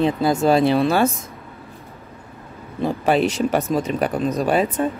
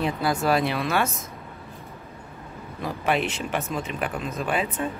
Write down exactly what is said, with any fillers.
Нет названия у нас. Но поищем, посмотрим, как он называется.